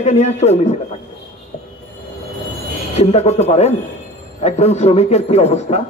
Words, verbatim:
নিয়ে আসছে ও মিছিলে থাকবে। চিন্তা করতে পারেন একজন শ্রমিকের কি অবস্থা।